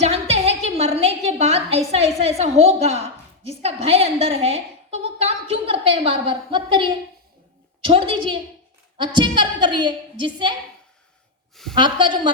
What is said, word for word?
जानते हैं कि मरने के बाद ऐसा ऐसा ऐसा होगा, जिसका भय अंदर है, तो वो काम क्यों करते हैं बार बार? मत करिए, छोड़ दीजिए, अच्छे कर्म करिए जिससे आपका जो